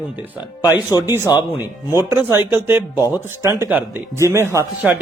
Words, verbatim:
ਹੁੰਦੇ ਸਨ। ਭਾਈ ਸੋਢੀ ਸਾਹਿਬ ਹੁਣੀ ਮੋਟਰਸਾਈਕਲ ਤੇ ਬਹੁਤ ਸਟੰਟ ਕਰਦੇ, ਜਿਵੇਂ ਹੱਥ ਛੱਡ